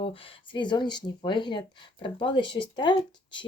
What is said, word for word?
свій зовнішній вигляд, придбали щось те,